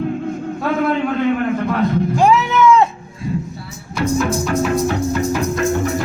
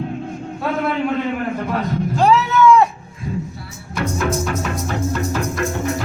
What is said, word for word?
તો તમારી મંડળી મને તપાસ